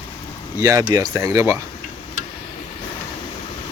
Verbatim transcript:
yer diğer sengre bak.